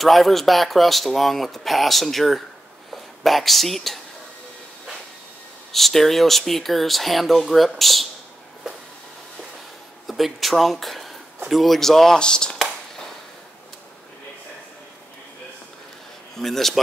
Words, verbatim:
driver's backrest along with the passenger back seat, stereo speakers, handle grips, the big trunk, dual exhaust. I mean, this